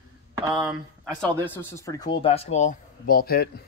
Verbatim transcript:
Um, I saw this. This is pretty cool. Basketball ball pit.